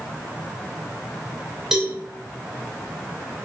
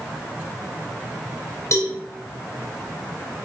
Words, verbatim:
(no speech)